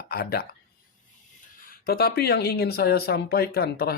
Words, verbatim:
ada. Tetapi yang ingin saya sampaikan terhadap